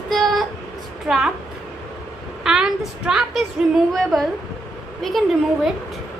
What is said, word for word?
The strap, and the strap is removable. We can remove it.